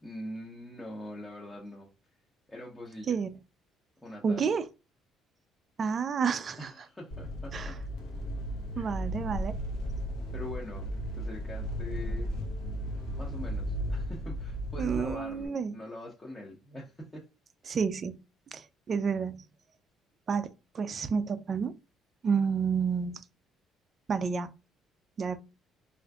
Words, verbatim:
Mm, No, la verdad no. Era un pocillo, ¿Qué era? una ¿Un taza. qué? Ah, vale, vale. Pero bueno, te acercaste más o menos. Puedes Mm, lavarlo, eh, no lavas con él. sí, sí, es verdad. Vale, pues me toca, ¿no? Mm, vale, ya. Ya